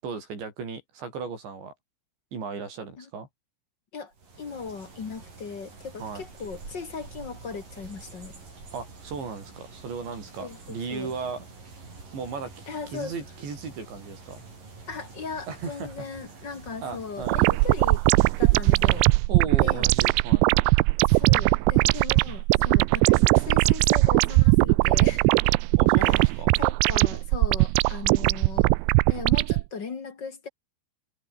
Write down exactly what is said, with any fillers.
どうですか逆に、桜子さんは今いらっしゃるんですか？いや、今はいなくて、ていうかはい。結構つい最近別れちゃいましたね。あ、そうなんですか。それは何ですか？そうそう理由そう。は、もうまだきいや、そう、傷つい、傷ついてる感じですか？あ、いや、全然、なんかそあ、う、はい。遠距離だったんですよ。おお、同で、じ。はい。そう、で、でも、そう、私の精神性が幼すぎて、あ、そうなんですか。ちょっと、そう、あのー、で、もうちょっと連絡して